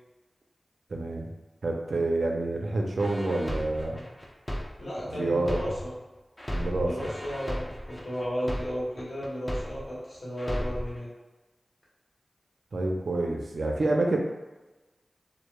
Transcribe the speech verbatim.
تمام. كانت يعني رحلة شغل ولا لا، كان زيارة؟ دراسة. دراسة. دراسة. كنت مع والدي أو كده، دراسة، خدت الثانوية العامة من هناك. طيب كويس، يعني في أماكن